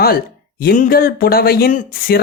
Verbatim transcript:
எங்கள் புடவையின் சிற